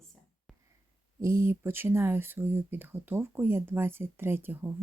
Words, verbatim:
І починаю свою підготовку я двадцять третього